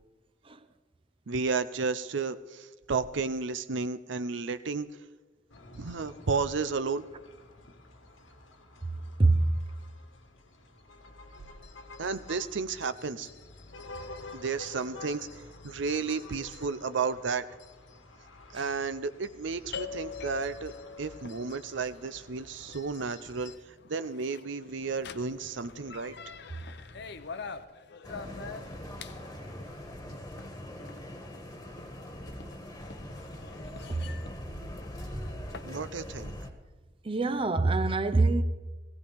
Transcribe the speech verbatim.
We are just uh, talking, listening, and letting uh, pauses alone. And these things happens. There's some things really peaceful about that. And it makes me think that if moments like this feel so natural, then maybe we are doing something right. Hey, what up? What's up, man? What do you think? Yeah, and I think